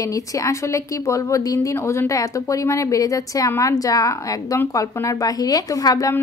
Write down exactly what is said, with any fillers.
নিচ্ছি। আসলে কি বলবো, দিন দিন ওজনটা এত পরিমাণে বেড়ে যাচ্ছে আমার, যা একদম কল্পনার বাহিরে। তো ভাবলাম